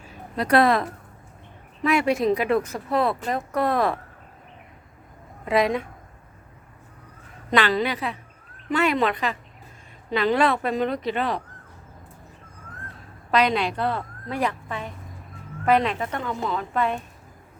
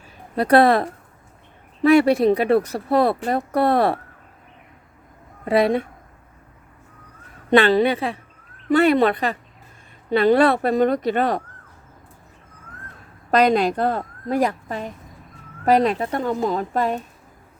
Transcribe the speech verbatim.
แล้วก็ไหม้ไปถึงกระดูกสะโพกแล้วก็อะไรนะหนังเนี่ยค่ะไหม้หมดค่ะหนังลอกไปไม่รู้กี่รอบไปไหนก็ไม่อยากไปไปไหนก็ต้องเอาหมอนไป